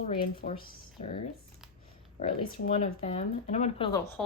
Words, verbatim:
reinforcers, or at least one of them. And I'm gonna put a little hole